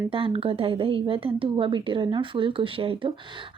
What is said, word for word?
ಅಂತ ಅನ್ಕೋತಾ ಇದ್ದೆ. ಇವತ್ತಂತೂ ಹೂವು ಬಿಟ್ಟಿರೋದು ನೋಡಿ ಫುಲ್ ಖುಷಿ ಆಯಿತು.